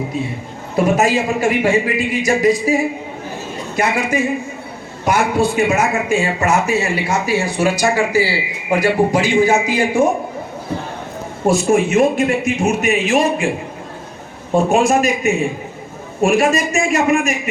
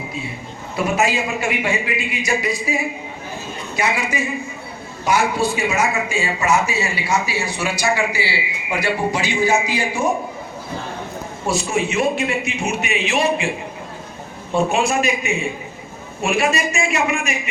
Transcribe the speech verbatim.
होती है। तो बताइए अपन कभी बहन बेटी की इज्जत बेचते हैं? क्या करते हैं? पाल पोस के बड़ा करते हैं, पढ़ाते हैं, लिखाते हैं, सुरक्षा करते हैं, और जब वो बड़ी हो जाती है तो उसको योग्य व्यक्ति ढूंढते हैं, योग्य। और कौन सा देखते हैं? उनका देखते हैं कि अपना देखते हैं?